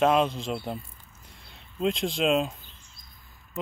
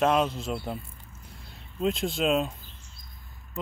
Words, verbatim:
thousands of them, which is a